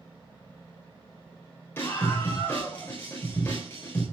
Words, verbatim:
(no speech)